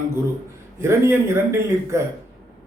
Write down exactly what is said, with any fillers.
குரு இரணியன் இரண்டில் நிற்க